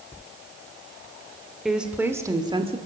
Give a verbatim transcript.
It is placed in sensitive